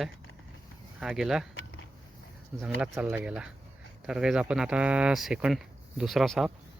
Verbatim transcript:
हा गेला जंगलात चालला गेला. तर गाईज आपण आता सेकंड दुसरा साप